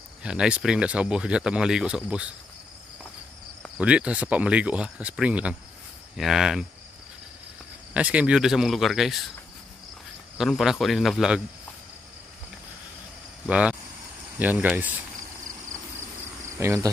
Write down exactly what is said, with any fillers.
Yan, na-spring na sa ubos. Diyan ta mga ligo sa ubos. O di ta sapat maligo ha, sa spring lang. Yan. Nice kayong view sa mong lugar guys. Karon pa na ako nila na vlog. Ba? Yan guys. Paingon ta